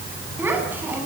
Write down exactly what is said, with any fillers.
Okay.